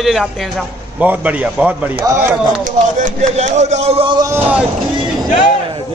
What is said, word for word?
जाते हैं साहब। बहुत बढ़िया, बहुत बढ़िया।